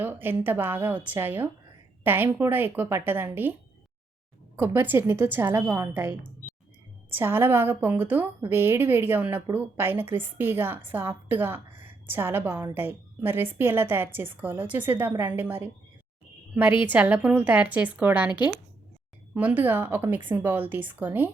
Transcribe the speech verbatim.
ఎంత బాగా వచ్చాయో. టైం కూడా ఎక్కువ పట్టదండి. కొబ్బరి చట్నీతో చాలా బాగుంటాయి. చాలా బాగా పొంగుతూ వేడి వేడిగా ఉన్నప్పుడు పైన క్రిస్పీగా సాఫ్ట్గా చాలా బాగుంటాయి. మరి రెసిపీ ఎలా తయారు చేసుకోవాలో చూసేద్దాం రండి. మరి మరి చల్ల పునుగులు తయారు చేసుకోవడానికి ముందుగా ఒక మిక్సింగ్ బౌల్ తీసుకొని